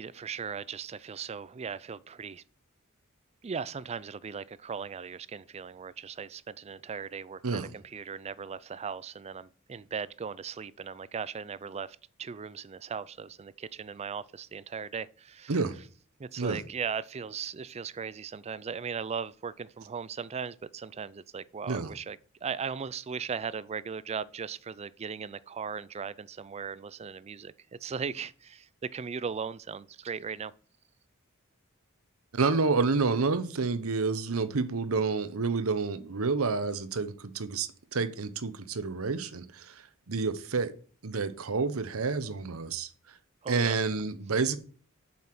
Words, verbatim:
it for sure. I just I feel so yeah, I feel pretty yeah, sometimes it'll be like a crawling out of your skin feeling where it's just I spent an entire day working at a Mm. computer, never left the house, and then I'm in bed going to sleep and I'm like, gosh, I never left two rooms in this house. I was in the kitchen in my office the entire day. Yeah. It's Yeah. like, yeah, it feels it feels crazy sometimes. I I mean, I love working from home sometimes, but sometimes it's like, wow, I Yeah. wish I I, I almost wish I had a regular job just for the getting in the car and driving somewhere and listening to music. It's like the commute alone sounds great right now. And I know, and you know, another thing is, you know, people don't really don't realize and take into cons- take into consideration the effect that COVID has on us. Oh yeah. And basic